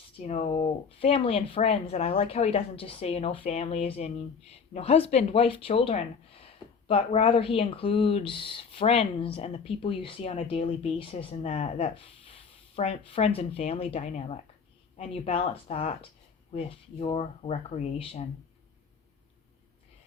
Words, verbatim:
you know, family and friends. And I like how he doesn't just say, you know, family as in, you know, husband, wife, children, but rather he includes friends and the people you see on a daily basis and that, that friend, friends and family dynamic. And you balance that with your recreation.